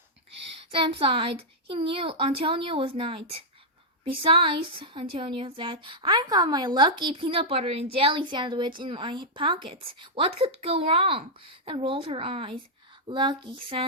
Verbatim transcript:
Sam sighed. He knew Antonio was night. Besides, Antonio said, I've got my lucky peanut butter and jelly sandwich in my pocket. What could go wrong? Sam rolled her eyes. Lucky Sam.